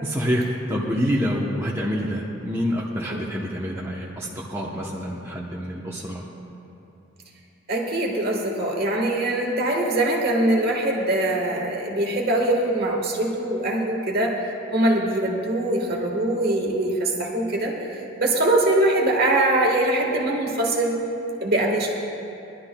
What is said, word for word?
صحيح. طب قولي لي لو هتعملي ده، مين أكتر حد تحبي تعملي ده معاه؟ أصدقاء مثلًا، حد من الأسرة؟ أكيد الأصدقاء، يعني أنت عارف زمان كان الواحد آه، بيحب أوي يخرج مع أسرته وأهله وكده، هُم اللي بيودّوه ويخرّجوه وي ويفسّحوه كده، بس خلاص يعني الواحد بقى إلى حدٍ ما منفصل، بقى بيشتغل.